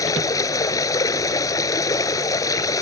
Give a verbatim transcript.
(no speech)